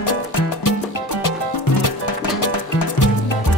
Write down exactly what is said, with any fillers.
(no speech)